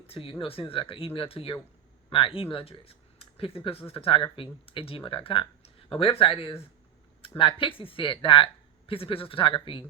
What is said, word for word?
to you, you know, sends like an email to your my email address, pixie pixels photography at gmail dot com. My website is my pixie set dot pixie pixels photography